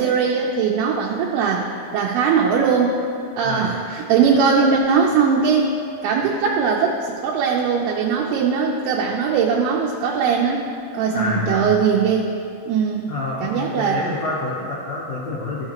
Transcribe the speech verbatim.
series thì nó vẫn rất là là khá nổi luôn. À, tự nhiên coi phim bên đó xong cái cảm thích rất là thích Scotland luôn, tại vì nói phim nó cơ bản nói về văn hóa của Scotland á, coi xong à. Trời ơi ghiền ghê. Ừ. À, cảm giác là